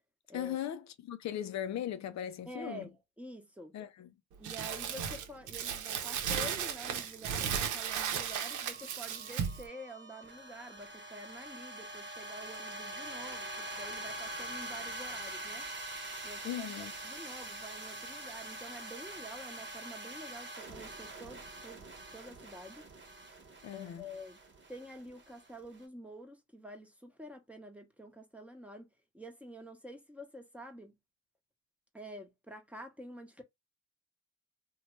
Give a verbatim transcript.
Aham, tipo aqueles vermelho que aparecem em filme? É, isso. Hã. E aí você pode eles vão passando, né, nos lugares, vão falando os lugares, você pode descer, andar no lugar, bater perna ali, depois pegar o ônibus de novo, porque daí ele vai passando em vários horários, né. E aí você vai Uhum. de novo, vai em outro lugar, então é bem legal, é uma forma bem legal de você conhecer todo todo toda a cidade. Aham. Eh, tem ali o Castelo dos Mouros, que vale super a pena ver, porque é um castelo enorme. E assim, eu não sei se você sabe, eh, pra cá tem uma dife